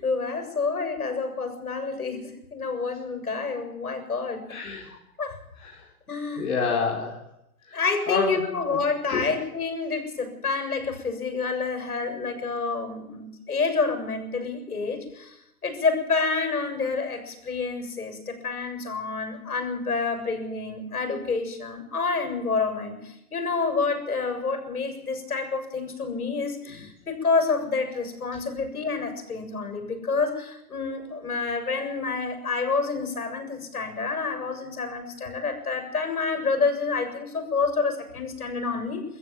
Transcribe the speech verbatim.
To have so many types of personalities in a one guy, oh my god. Yeah. I think you know Or what? I think it's depend like a physical health, like a um, age or a mentally age. It's depend on their experiences, depends on upbringing, education, or environment. You know what? Uh, what makes this type of things to me is because of that responsibility and experience only. Because mm, my, when my I was in seventh standard, I was in seventh standard at that time. My brother is in, I think so, first or a second standard only.